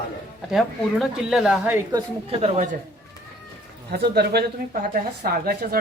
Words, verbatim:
आता ह्या पूर्ण किल्ल्याला हा एकच मुख्य दरवाजा आहे. हा जो दरवाजा तुम्ही पाहताय हा सागाच्या